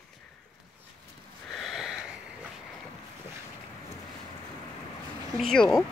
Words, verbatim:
Bijou.